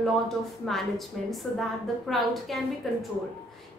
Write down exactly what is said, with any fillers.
lot of management so that the crowd can be controlled.